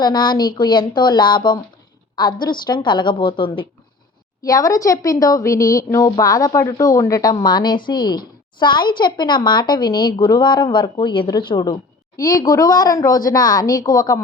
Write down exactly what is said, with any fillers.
నీకు ఎంతో లాభం, అదృష్టం కలగబోతుంది. ఎవరు చెప్పిందో విని నువ్వు బాధపడుతూ ఉండటం మానేసి సాయి చెప్పిన మాట విని గురువారం వరకు ఎదురుచూడు. ఈ గురువారం రోజున నీకు ఒక